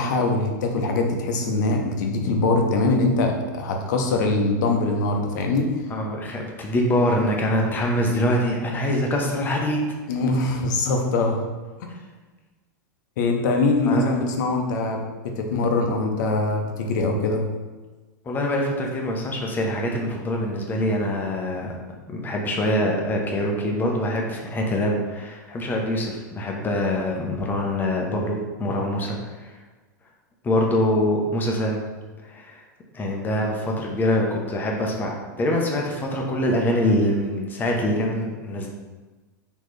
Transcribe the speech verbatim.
حاول تاكل حاجات تحس انها بتديك الباور التمام ان انت هتكسر الدمبل النهارده، فاهمني؟ اه خ- بتديك باور انك انا متحمس دلوقتي، انا عايز اكسر الحديد. بالظبط اه. إيه، انت مين مثلا انا بتسمعه وانت بتتمرن او انت بتجري او كده؟ والله انا بقالي فتره كتير ما بسمعش، بس هي الحاجات المفضله بالنسبه لي انا بحب شويه كايروكي، برضه بحب في ناحيه الراب بحب شويه ابي يوسف، بحب آه، مروان آه، بابلو، مروان موسى، برضه موسى سام. يعني ده في فتره كبيره كنت احب اسمع، تقريبا سمعت في فتره كل الاغاني اللي من ساعه اللي كان نزل